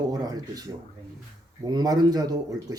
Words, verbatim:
오라 할 것이요 목마른 자도 올 것이요